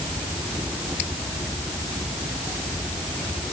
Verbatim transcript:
(no speech)